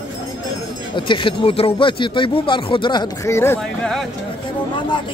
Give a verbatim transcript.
تيخدموا دروبات يطيبوا مع الخضره هاد الخيرات.